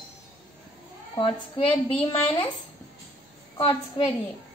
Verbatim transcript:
cot square b minus cot square a.